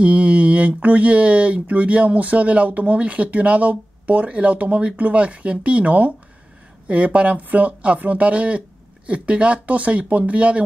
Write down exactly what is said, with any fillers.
y incluye, incluiría un museo del automóvil gestionado por el Automóvil Club Argentino. Eh, para afrontar este gasto se dispondría de